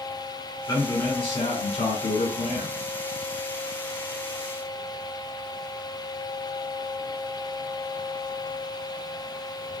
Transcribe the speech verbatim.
Then Vanessa sat and talked over her plan.